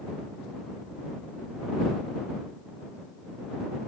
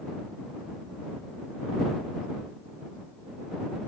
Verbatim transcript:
(no speech)